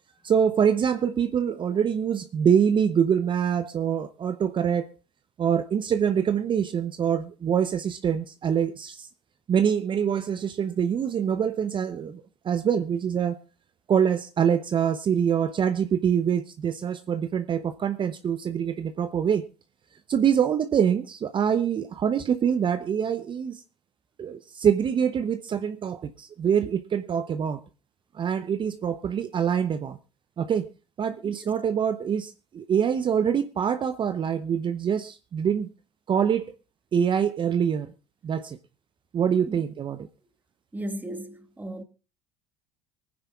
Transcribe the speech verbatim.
So, for example, people already use daily Google Maps or autocorrect or Instagram recommendations or voice assistants. uh, Like s- many many voice assistants they use in mobile phones as, as well, which is a called as Alexa, Siri, or ChatGPT, which they search for different type of contents to segregate in a proper way. So these all the things. So I honestly feel that A I is segregated with certain topics where it can talk about, and it is properly aligned about. Okay, but it's not about is AI is already part of our life. We did just didn't call it AI earlier. That's it. What do you think about it? Yes, yes. Uh,